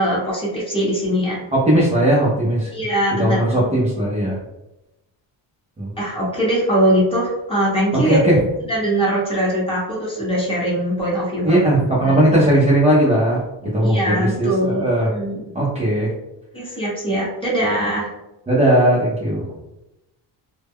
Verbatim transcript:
Eee, positif sih di sini ya. Optimis lah ya, optimis. Iya, Kita bener. harus optimis lah ya. Hmm. Ah, oke deh kalau gitu, eee, thank you Oke ya oke. udah denger cerita-cerita aku, terus udah sharing point of view Iya, kamu. kapan-kapan kita sharing-sharing lagi lah, kita Iya, ngobrol bisnis, betul. heeh. Mhm. Oke. Oke, siap siap. Dadah. Dadah, thank you.